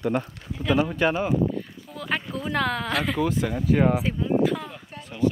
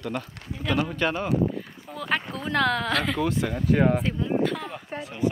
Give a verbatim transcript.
Tuần nào, tuần nào không cha nữa. Ô, ác cú nè. Ác cú sợ chưa? Sợ muốn thọ.